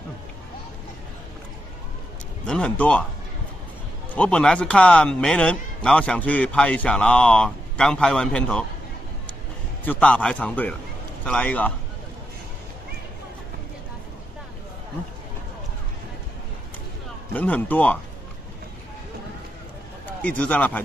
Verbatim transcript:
人很多啊！我本来是看没人，然后想去拍一下，然后刚拍完片头，就大排长队了。再来一个啊！嗯，人很多啊，一直在那排。